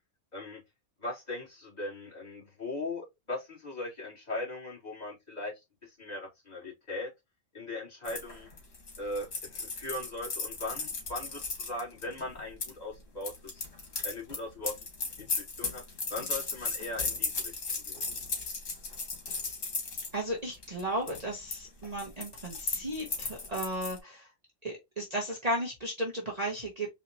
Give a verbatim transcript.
Ähm, was denkst du denn, ähm, wo was sind so solche Entscheidungen, wo man vielleicht 'n bisschen mehr Rationalität in der Entscheidung, äh, f führen sollte? Und wann wann würdest du sagen, wenn man ein gut ausgebautes eine gut ausgebaute Intuition hat, wann sollte man eher in diese Richtung gehen? Also, ich glaube, dass man im Prinzip, äh, i ist dass es gar nicht bestimmte Bereiche gibt,